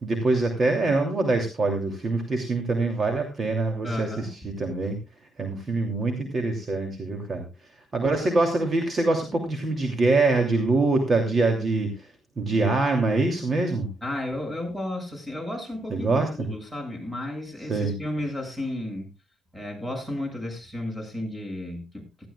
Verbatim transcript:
Depois até, eu não vou dar spoiler do filme, porque esse filme também vale a pena você Aham. assistir também. É um filme muito interessante, viu, cara? Agora você gosta, eu vi que você gosta um pouco de filme de guerra, de luta, de, de, de arma, é isso mesmo? Ah, eu, eu gosto, assim, eu gosto de um Você pouquinho de gosta? tudo, sabe? Mas esses Sei. filmes, assim, é, gosto muito desses filmes, assim, de, que, que